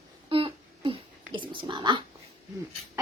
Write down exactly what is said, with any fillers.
Mm. Kiss mo si mama. Mm.